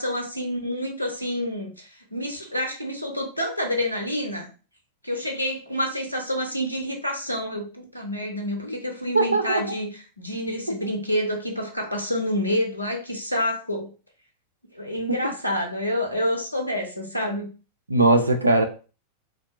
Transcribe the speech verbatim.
assim, muito assim, me su acho que me soltou tanta adrenalina, que eu cheguei com uma sensação, assim, de irritação. Eu: "Puta merda, meu, por que que eu fui inventar de de ir nesse brinquedo aqui pra ficar passando medo? Ai, que saco". Engraçado, eu eu sou dessas, sabe. Nossa, cara.